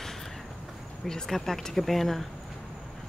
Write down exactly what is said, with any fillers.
We just got back to Cabana.